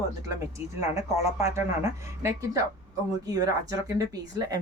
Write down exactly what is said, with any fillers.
വന്നിട്ടുള്ള മെറ്റീരിയലാണ്. Collar pattern ആണ്. നെക്കിൻ്റെ നമുക്ക് ഈ ഒരു അജ്രക്കിൻ്റെ പീസിൽ